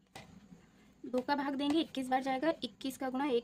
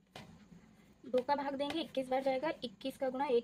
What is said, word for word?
दो का भाग देंगे इक्कीस बार जाएगा, इक्कीस का गुणा एक